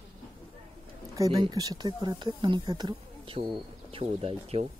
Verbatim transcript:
ಕೈ ಬೆಂಕಿ ಶತೆ ಕೊರತೆ ನನಗೆ ಕಾಯ್ತರು ಚೋ ಚೋ ದೈ ಚೋ